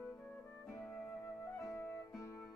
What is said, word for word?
(no speech)